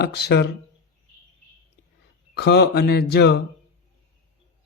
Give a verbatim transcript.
અક્ષર ખ અને જ